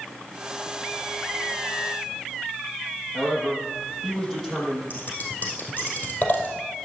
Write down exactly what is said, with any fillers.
However, he was determined